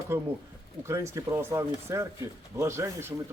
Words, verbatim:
Дякуємо Українській православній церкві, блаженнішому